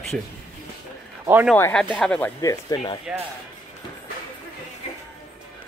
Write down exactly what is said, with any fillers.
Shit. Oh no, I had to have it like this, didn't I? Yeah.